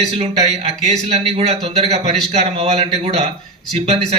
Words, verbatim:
కేసులు ఉంటాయి. ఆ కేసులన్నీ కూడా తొందరగా పరిష్కారం అవ్వాలంటే కూడా సిబ్బంది